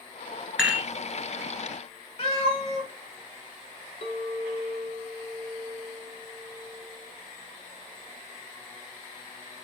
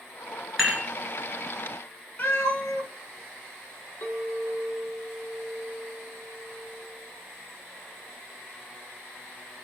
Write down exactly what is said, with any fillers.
(no speech)